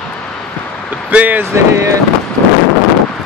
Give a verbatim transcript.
The beers are here.